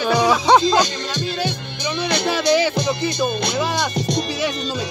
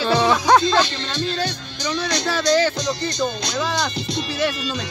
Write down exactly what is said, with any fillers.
Que me la mires, pero no eres nada de eso, loquito. Huevadas, estupideces, no me